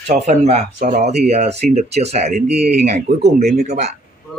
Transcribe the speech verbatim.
cho phân vào. Sau đó thì uh, xin được chia sẻ đến cái hình ảnh cuối cùng đến với các bạn.